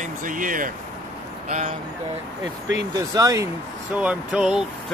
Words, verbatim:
times a year, and uh, it's been designed, so I'm told, to